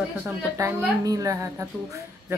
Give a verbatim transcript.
था तो हमको टाइम नहीं मिल रहा था तो